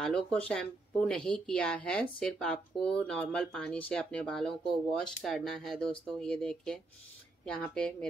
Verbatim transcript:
बालों को शैम्पू नहीं किया है, सिर्फ आपको नॉर्मल पानी से अपने बालों को वॉश करना है दोस्तों। ये देखिए यहाँ पे मेरे